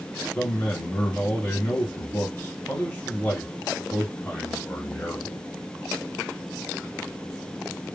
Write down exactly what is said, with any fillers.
Some men learn all they know from books, others from life. Both kinds are narrow.